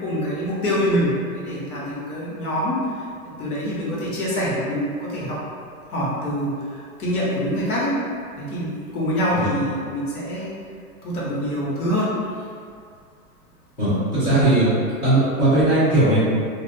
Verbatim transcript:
cùng cái mục tiêu như mình để làm thành cái nhóm. Từ đấy thì mình có thể chia sẻ, mình có thể học hỏi từ kinh nghiệm của những người khác. Đấy thì cùng với nhau thì mình sẽ thu thập được nhiều thứ hơn. Vâng, thực ra thì qua bên anh kiểu này